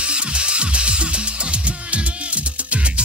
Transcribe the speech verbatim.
(no speech)